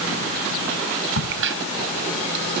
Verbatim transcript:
(no speech)